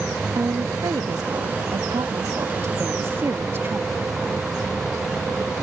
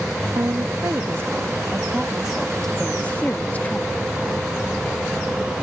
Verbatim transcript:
I was afraid this morning, and caught myself to go serious trouble.